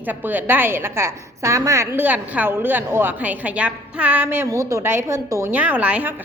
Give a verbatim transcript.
จะเปิดได้แล้วก็สามารถเลื่อนเข่าเลื่อนออกให้ขยับถ้าแม่หมูตัวใดเพิ่นตัวยาวหลายเฮาก็